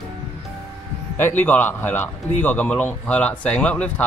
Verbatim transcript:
誒呢個啦，係啦，呢個咁嘅窿係啦，成粒 lift